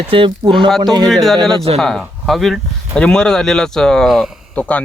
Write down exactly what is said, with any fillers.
पूर्ण हा तो विल्ट झालेलाच, हा हा विल्ट म्हणजे मर झालेलाच तो कांदा